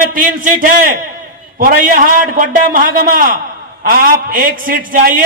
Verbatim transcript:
तीन सीट है, पोरैयाहाट, गोड्डा, महागमा, आप एक सीट चाहिए।